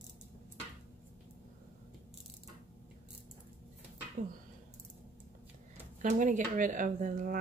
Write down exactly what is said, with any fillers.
And I'm going to get rid of the